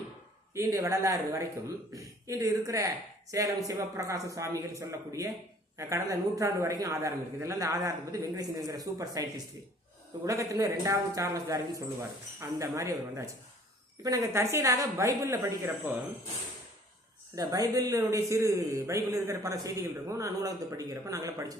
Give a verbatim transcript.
இன்றைய வரலாறு வரைக்கும் இன்று இருக்கிற சேலம் சிவபிரகாச சுவாமிகள் சொல்லக்கூடிய கடந்த நூற்றாண்டு வரைக்கும் ஆதாரம் இருக்குது. இதெல்லாம் அந்த ஆதாரத்தை பற்றி வெங்கடேசன் என்கிற சூப்பர் சயின்டிஸ்ட் உலகத்திலே ரெண்டாவது சார்லஸ் டார்வின் சொல்லுவார். அந்த மாதிரி அவர் வந்தாச்சு. இப்போ நாங்கள் தற்செயலாக பைபிளில் படிக்கிறப்போ இந்த பைபிளுடைய சிறு பைபிள் இருக்கிற பல செய்திகள் இருக்கும். நான் நூலகத்தை படிக்கிறப்போ நாங்களாம் படிச்சு